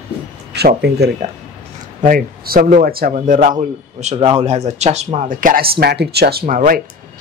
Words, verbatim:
Shopping करेगा, right. सब लोग अच्छा बनते। Rahul, mister Rahul has a चश्मा, द कैरिस्मेटिक चश्मा, राइट।